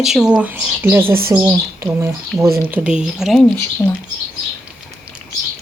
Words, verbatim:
Чого для ЗСУ, то ми возимо туди її вареничку.